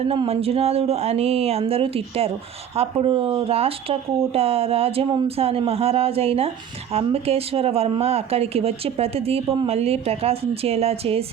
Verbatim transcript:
మంజునాథుడు అని అందరూ తిట్టారు. అప్పుడు రాష్ట్రకూట రాజవంశాన్ని మహారాజైన అంబికేశ్వర వర్మ అక్కడికి వచ్చి ప్రతి దీపం మళ్ళీ ప్రకాశించేలా చేసి